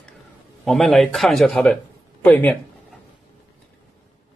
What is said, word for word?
我们来看一下它的背面。